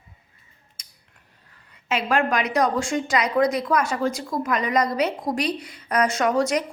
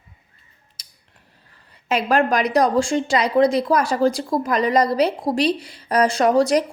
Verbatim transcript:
একবার বাড়িতে অবশ্যই ট্রাই করে দেখো, আশা করছি খুব ভালো লাগবে। খুবই সহজে